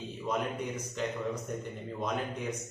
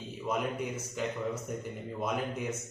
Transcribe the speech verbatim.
volunteers యొక్క వ్యవస్థ అయితేనేమి, వాలంటీర్స్